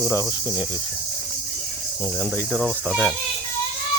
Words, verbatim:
পুরা হুস্কো নিয়ে গেছে। গানটা ইটার অবস্থা দেন।